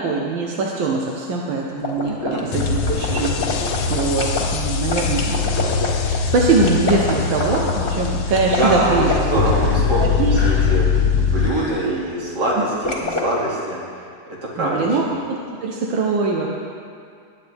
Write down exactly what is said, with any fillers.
Не сластена совсем, поэтому мне кажется, этим больше. Вот. Наверное. Спасибо за интересный разговор. Конечно, да, блюда и сладости, и сладости. Это правда. Блин, ну, теперь с икрой.